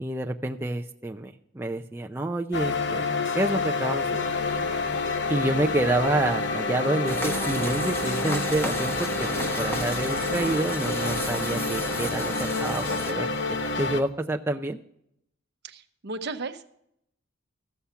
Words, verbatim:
Y de repente, este, me me decía: "No, oye, este, ¿qué es lo que acabamos de hacer?". Y yo me quedaba callado en ese silencio, precisamente de razón porque, pues, por andarme distraído, no no sabía qué qué era lo que acabábamos de ver. ¿Te te llegó a pasar también? Muchas veces.